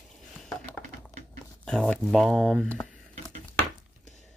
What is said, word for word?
Alec Baum.